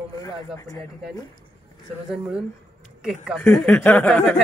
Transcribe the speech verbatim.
म्हणून आज आपण या ठिकाणी सर्वजण मिळून केक कापू.